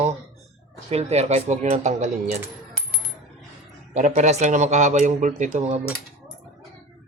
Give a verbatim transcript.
filter, kahit huwag nyo nang tanggalin yan. Para peras lang naman kahaba yung bolt nito mga bro.